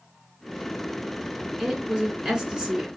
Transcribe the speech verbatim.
It was an ecstasy.